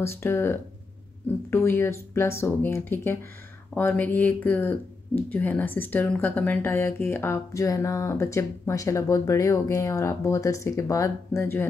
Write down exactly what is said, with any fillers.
Almost two years plus हो गए हैं, ठीक है। और मेरी एक जो है ना सिस्टर, उनका कमेंट आया कि आप जो है ना बच्चे माशाल्लाह बहुत बड़े हो गए हैं और आप बहुत अरसे के बाद जो है